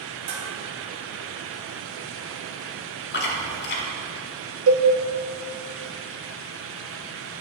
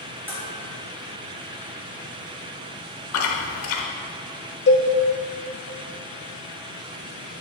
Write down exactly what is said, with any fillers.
(no speech)